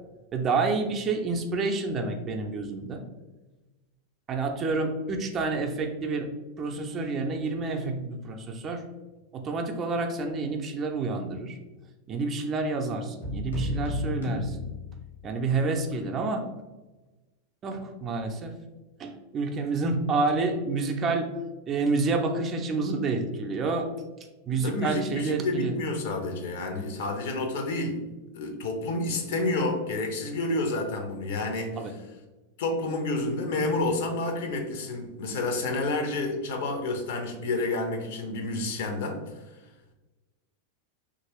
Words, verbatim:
Ve daha iyi bir şey inspiration demek benim gözümde. Hani atıyorum üç tane efektli bir prosesör yerine yirmi efektli bir prosesör otomatik olarak sende yeni bir şeyler uyandırır. Yeni bir şeyler yazarsın, yeni bir şeyler söylersin. Yani bir heves gelir ama yok maalesef. Ülkemizin hali müzikal e, müziğe bakış açımızı da etkiliyor. Müzikal şeyleri etkiliyor. Bitmiyor sadece yani sadece nota değil. Toplum istemiyor, gereksiz görüyor zaten bunu. Yani tabii. Toplumun gözünde memur olsan daha kıymetlisin. Mesela senelerce çaba göstermiş bir yere gelmek için bir müzisyenden